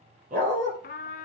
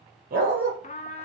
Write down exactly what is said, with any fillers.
(no speech)